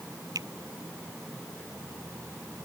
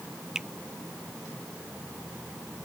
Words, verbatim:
(no speech)